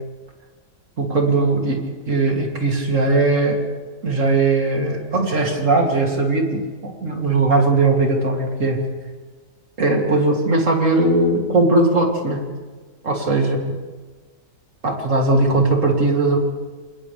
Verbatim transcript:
quando, e, e- e que isso já é, já é, pronto, já é estudado, já é sabido, nos lugares onde é obrigatório, que é, é depois começa a haver eh, compra de votos, né? Ou seja, pá, tu dás ali contrapartidas